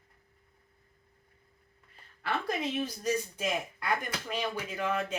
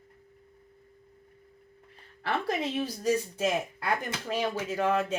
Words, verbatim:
I'm going to use this deck. I've been playing with it all day.